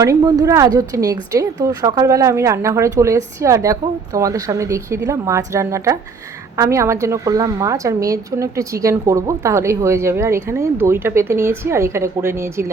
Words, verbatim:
Morning বন্ধুরা, আজ হচ্ছে নেক্সট ডে। তো সকালবেলা আমি রান্নাঘরে চলে এসেছি আর দেখো তোমাদের সামনে দেখিয়ে দিলাম মাছ রান্নাটা। আমি আমার জন্য করলাম মাছ আর মেয়ের জন্য একটু চিকেন করব, তাহলেই হয়ে যাবে। আর এখানে দইটা পেতে নিয়েছি আর এখানে করে নিয়েছি